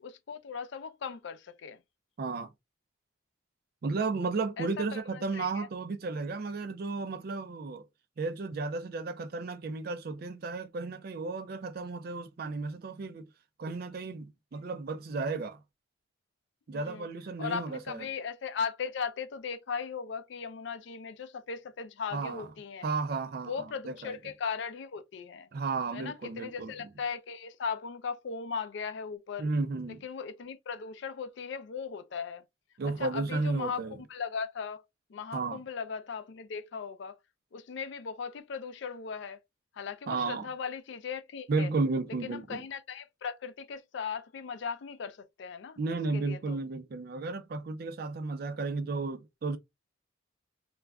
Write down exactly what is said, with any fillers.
उसको थोड़ा-सा वो कम कर सके। हाँ। मतलब मतलब पूरी ऐसा तरह से करना खत्म ना हो चाहिए। तो भी चलेगा, मगर जो मतलब है, जो ज्यादा से ज्यादा खतरनाक केमिकल्स होते हैं, चाहे कहीं ना कहीं वो अगर खत्म हो जाए उस पानी में से, तो फिर कहीं ना कहीं मतलब बच जाएगा, ज्यादा हुँ, पॉल्यूशन और नहीं होगा आपने कभी शायद। ऐसे आते-जाते तो देखा ही होगा कि यमुना जी में जो सफ़ेद-सफ़ेद झागे होती हाँ हैं, हाँ हाँ हाँ वो हाँ, देखा प्रदूषण है के देखा कारण ही होती हैं। है। हाँ, है ना? बिल्कुल कितनी बिल्कुल। जैसे लगता है कि साबुन का फोम आ गया है ऊपर, हम्म हम्म। लेकिन वो इतनी प्रदूषण होती है, वो होता है। जो अच्छा, अभी प्रदूषण जो ही होता है। महाकुंभ लगा था महाकुंभ हाँ लगा था, आपने देखा होगा, उसमें भी बहुत ही प्रदूषण हुआ है। हालाँकि वो श्रद्धा हाँ, वाली चीज़ें हैं, ठीक है, बिल्कुल बिल्कुल लेकिन हम बिल्कुल। कहीं न कहीं प्रकृति के साथ भी मज़ाक नहीं कर सकते हैं ना, नहीं नहीं, इसके लिए बिल्कुल तो। नहीं बिल्कुल नहीं, अगर प्रकृति के साथ हम मजाक करेंगे जो, तो